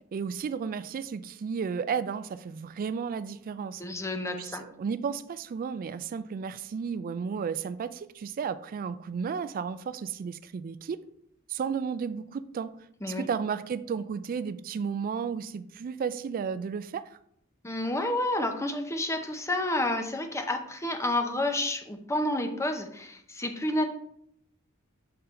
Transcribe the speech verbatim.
Et aussi de remercier ceux qui, heu, aident, hein, ça fait vraiment la différence. Je note Tu sais, ça. on n'y pense pas souvent, mais un simple merci ou un mot, heu, sympathique, tu sais, après un coup de main, ça renforce aussi l'esprit d'équipe, sans demander beaucoup de temps. Mais Est-ce que tu oui. as remarqué de ton côté des petits moments où c'est plus facile, heu, de le faire? Mmh, ouais, ouais, alors quand je réfléchis à tout ça, heu, c'est vrai qu'après un rush ou pendant les pauses, c'est plus